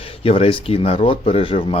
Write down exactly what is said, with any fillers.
єврейський народ пережив